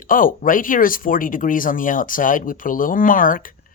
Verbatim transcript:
oh, right here is forty degrees on the outside. We put a little mark